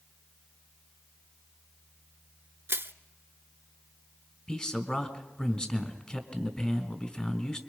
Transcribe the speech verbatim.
Piece of rock brimstone kept in the pan will be found useful.